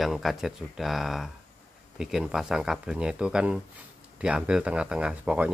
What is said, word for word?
yang kajet sudah bikin pasang kabelnya itu kan diambil tengah-tengah, pokoknya